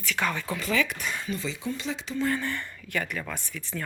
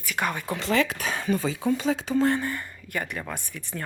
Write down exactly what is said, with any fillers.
Цікавий комплект, новий комплект у мене. Я для вас відзняла.